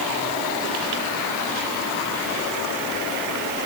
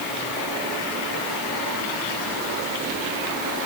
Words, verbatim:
(no speech)